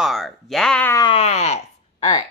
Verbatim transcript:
Yes. All right.